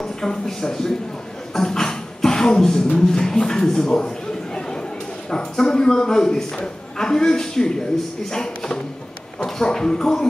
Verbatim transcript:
Come to the session, and a thousand hecklers arrived. Now, some of you won't know this, but Abbey Road Studios is actually a proper recording